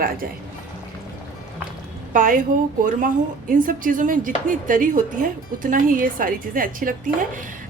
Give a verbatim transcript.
आ जाए। पाए हो, कोरमा हो, इन सब चीज़ों में जितनी तरी होती है उतना ही ये सारी चीज़ें अच्छी लगती हैं।